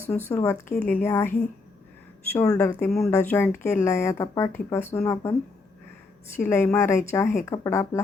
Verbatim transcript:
सुरुवात केलेली आहे. शोल्डर ते मुंडा जॉईंट केला आहे. आता पाठीपासून आपण शिलाई मारायची आहे. कपडा आपला